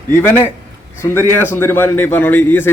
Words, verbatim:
ഇവന് സുന്ദരിയായ സുന്ദരിമാരുണ്ടെങ്കിൽ പറഞ്ഞോളി ഈ